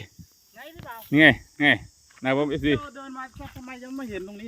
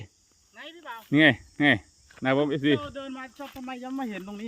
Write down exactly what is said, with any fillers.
นี่ไงไงนายผมเอฟซีเดินมาทำไมยังไม่เห็นตรงนี้